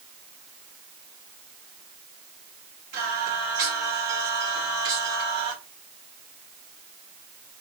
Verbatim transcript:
(no speech)